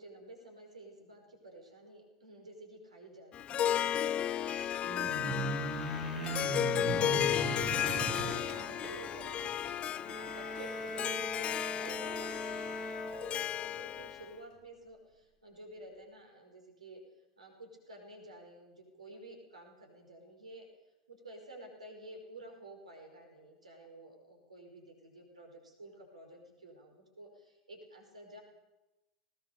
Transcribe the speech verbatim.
मुझे लंबे समय से इस बात की परेशानी जैसे कि खाई जा रही है। तो शुरुआत में सो अ, जो भी रहता है ना जैसे कि अ, कुछ करने जा रही हूँ, जो कोई भी काम करने जा रही हूँ, ये मुझको ऐसा लगता है ये पूरा हो पाएगा नहीं, चाहे वो अ, कोई भी देख लीजिए प्रोजेक्ट, स्कूल का प्रोजेक्ट ही क्यों ना हो, मुझको एक असहजा